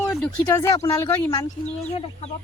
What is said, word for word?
দুখিত যে আপোনালোকক ইমানখিনিহে দেখাব